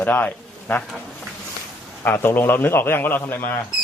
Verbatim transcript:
ได้นะอ่าตกลงเรานึกออกหรือยังว่าเราทำอะไรมา